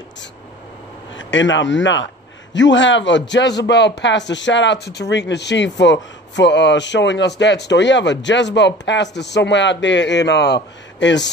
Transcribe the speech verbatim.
And I'm not. You have a Jezebel pastor. Shout out to Tariq Nasheed for for uh, showing us that story. You have a Jezebel pastor somewhere out there in uh in